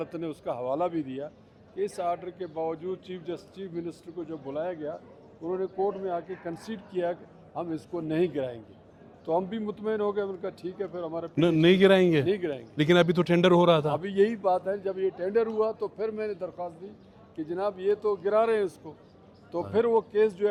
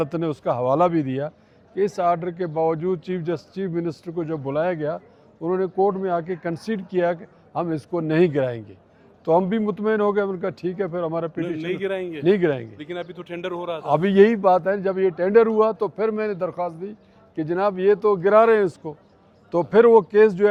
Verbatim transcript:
ने उसका हवाला भी दिया कि इस आर्डर के बावजूद चीफ जस्टिस चीफ मिनिस्टर को जब बुलाया गया उन्होंने कोर्ट में आके कंसीड किया कि हम इसको नहीं गिराएंगे, तो हम भी मुतमईन हो गए। उनका ठीक है फिर हमारा नहीं गिराएंगे नहीं गिराएंगे लेकिन अभी तो टेंडर हो रहा था। अभी यही बात है, जब ये टेंडर हुआ तो फिर मैंने दरख्वास्त दी कि जनाब ये तो गिरा रहे हैं इसको, तो फिर वो केस जो है